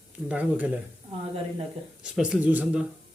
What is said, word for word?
ഉണ്ടാക്കാൻ നോക്കല്ലേ? Special juice എന്താ?